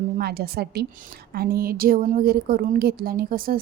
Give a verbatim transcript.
मी माझ्यासाठी आणि जेवण वगैरे करून घेतलं आणि कसं